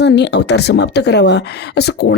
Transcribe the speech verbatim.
अवतार समाप्त करावा असं कोण